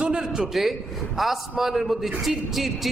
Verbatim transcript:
চোটে আসমানের মধ্যে চির চির